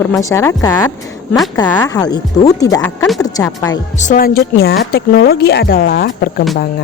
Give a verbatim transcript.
bermasyarakat, maka hal itu tidak akan tercapai. Selanjutnya, teknologi adalah perkembangan